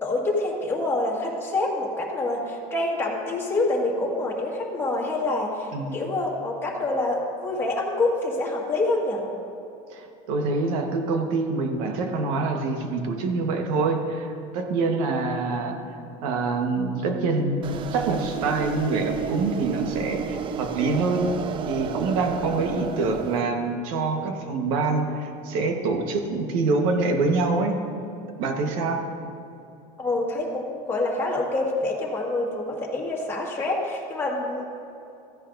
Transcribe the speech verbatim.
Tổ chức theo kiểu, gọi là, khanh xét một cách là trang trọng tí xíu, tại vì cũng mời những khách mời hay là, kiểu, Ừm. ơ, một cách, gọi là, vui vẻ ấm cúng thì sẽ hợp lý hơn nhỉ? Tôi thấy là cứ công ty của mình bản chất văn hóa là gì thì mình tổ chức như vậy thôi. Tất nhiên là, ờ, tất nhiên chắc là style vui vẻ ấm cúng thì nó sẽ hợp lý hơn. Thì cũng đang có cái ý tưởng là cho các phòng ban sẽ tổ chức thi đấu văn nghệ với nhau ấy. Bà thấy sao? Ừ, thấy cũng, gọi là, khá là ô kê để cho mọi người vừa có thể xả stress, nhưng mà